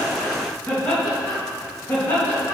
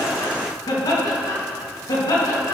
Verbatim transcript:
(no speech)